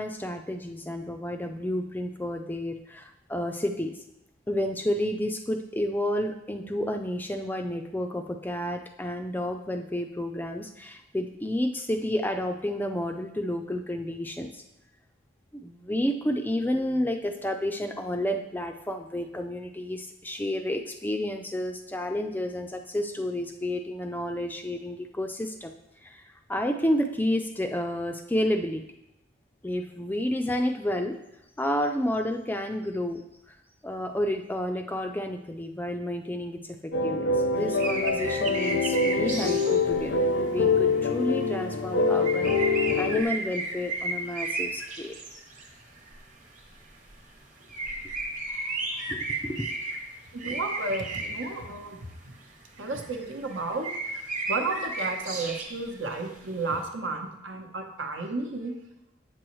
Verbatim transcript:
strategies and provide a blueprint for their uh, cities. Eventually, this could evolve into a nationwide network of a cat and dog welfare programs, with each city adopting the model to local conditions. We could even like establish an online platform where communities share experiences, challenges, and success stories, creating a knowledge sharing ecosystem. I think the key is uh, scalability. If we design it well, our model can grow uh, or uh, like organically while maintaining its effectiveness. This conversation makes me thankful today. We could truly transform urban animal welfare on a massive scale. You know, uh, you know, um, I was thinking about one of the cats I rescued like last month, and a tiny